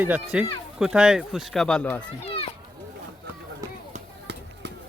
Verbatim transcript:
যাচ্ছি কোথায় ফুচকা ভালো আছে।